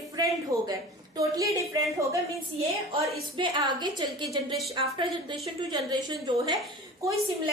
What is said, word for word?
Different हो गए, totally different हो गए। मीन्स ये और इसमें आगे चल के generation after generation to generation जो है कोई सिमिलर